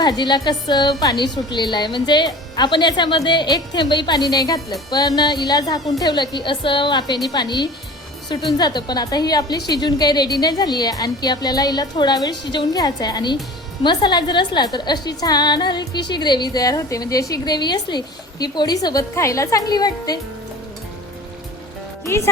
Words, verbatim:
भाजीला कसं पाणी सुटलेलं आहे, म्हणजे आपण याच्यामध्ये एक थेंबही पाणी नाही घातलं, पण हिला झाकून ठेवलं की असं वाफेने पाणी सुटून जातं. पण आता ही आपली शिजून काही रेडी नाही झाली आहे, आणखी आपल्याला हिला थोडा वेळ शिजवून घ्यायचा आहे. आणि मसाला जर असला तर अशी छान हलकीशी ग्रेव्ही तयार होते, म्हणजे अशी ग्रेव्ही असली की पोळीसोबत खायला चांगली वाटते.